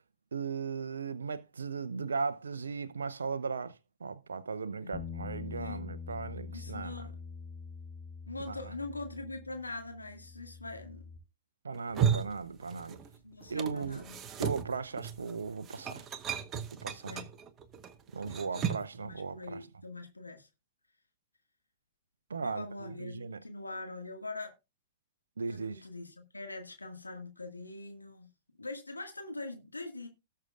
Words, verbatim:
eh, mete de, de gatas e começa a ladrar. Oh, pá, estás a brincar comigo, homem, Pânico, Isso não, não, não, não, não, não contribui para nada, não é? Isso, isso vai. Para nada, para nada, para nada. Eu vou à praxe, acho que vou, vou passar. Vou passar. Não vou à praxe, não vou à praxe. Estou mais por essa. Pá, vamos lá ver, imagina. Continuar. Olha, agora. Diz, diz. Eu disse, eu quero é descansar um bocadinho. Dois, mais estamos dois, dois dias.